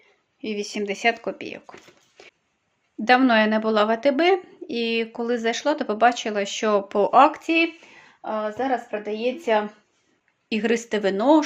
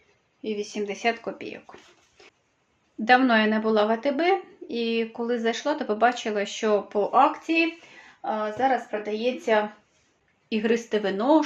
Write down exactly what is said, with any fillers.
і вісімдесят копійок. Давно я не була в АТБ, і коли зайшла, то побачила, що по акції а, зараз продається ігристе вино